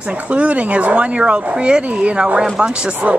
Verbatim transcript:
including his one-year-old pretty, you know, rambunctious little